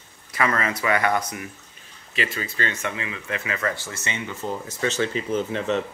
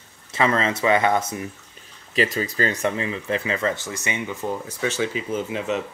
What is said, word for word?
come around to our house and get to experience something that they've never actually seen before, especially people who've never